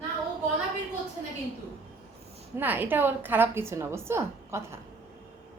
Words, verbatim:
না ও গলা বের করছে না কিন্তু না এটা ওর খারাপ কিছু না বুঝছো কথা